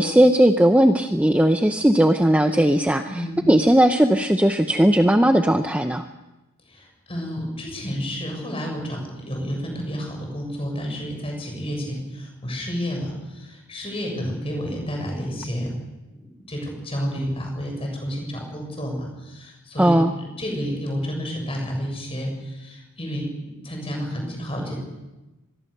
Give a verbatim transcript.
一些这个问题，有一些细节我想了解一下。那你现在是不是就是全职妈妈的状态呢？嗯，之前是，后来我找有一份特别好的工作，但是也在几个月前我失业了。失业可能给我也带来了一些这种焦虑吧，我也在重新找工作嘛，所以哦，这个也给我真的是带来了一些，因为参加了很好几